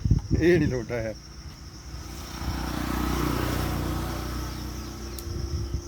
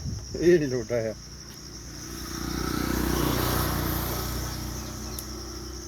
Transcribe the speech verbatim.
ਇਹ ਨਹੀਂ ਲੋਟਾ ਹੈ।